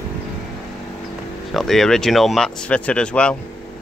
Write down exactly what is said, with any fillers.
It's got the original mats fitted as well.